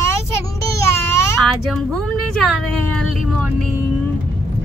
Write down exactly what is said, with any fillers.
Sunday है, आज हम घूमने जा रहे हैं अर्ली मॉर्निंग।